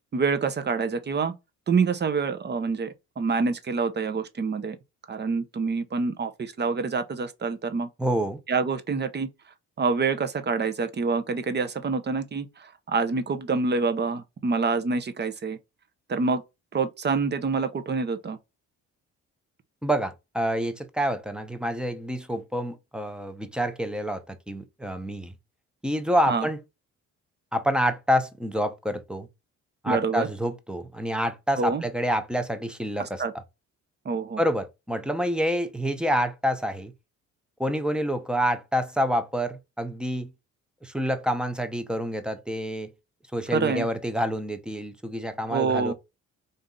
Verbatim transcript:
वेळ कसा काढायचा किंवा तुम्ही कसा वेळ अ, म्हणजे मॅनेज केला होता या गोष्टींमध्ये? कारण तुम्ही पण ऑफिसला वगैरे जातच असताल, तर मग हो. या गोष्टींसाठी अ, वेळ कसा काढायचा? किंवा कधी-कधी असं पण होतं ना, की आज मी खूप दमलोय बाबा, मला आज नाही शिकायचंय. तर मग प्रोत्साहन ते तुम्हाला कुठून येत होतं? बघा, अ, याच्यात काय होतं ना, की माझं अगदी सोपं अ, विचार केलेला होता, की अ, मी, की जो हां, आपण आपण आठ तास जॉब करतो, आठ तास बरोबर. झोपतो आणि आठ तास हो, आपल्याकडे आपल्यासाठी शिल्लक असतात. असतात. हो, हो. बरोबर. म्हटलं मग हे हे जे आठ तास आहे, कोणी-कोणी लोकं आठ तासचा वापर अगदी क्षुल्लक कामांसाठी करून घेतात. ते सोशल खरं आहे. मीडियावरती घालवून देतील, चुकीच्या कामात घालवून हो,